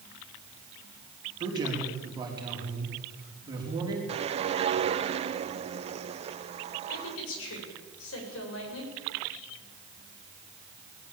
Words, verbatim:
Urgent by Calhoun. We have Morgan. I think it's true, said Phil lightly.